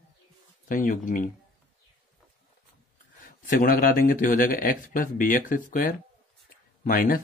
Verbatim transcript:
संयुग्मी, से गुणा करा देंगे तो हो जाएगा x plus B x square minus